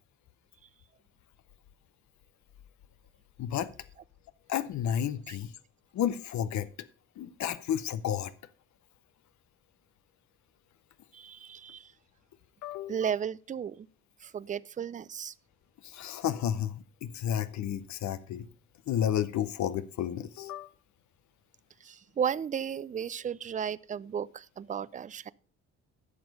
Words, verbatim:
But at ninety, we'll forget that we forgot. Level two, forgetfulness. Exactly, exactly. Level two forgetfulness. One day we should write a book about our friends.